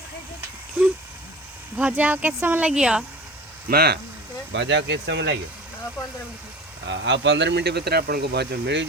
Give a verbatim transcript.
भजा केते समय लागियो मां भजा केते समय लागियो आ पंद्रह मिनिट भीतर आपन को भजा मिल